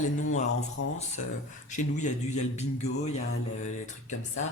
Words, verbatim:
Les noms euh, en France, euh, chez nous, il y a du, il y a le bingo, il y a le, les trucs comme ça.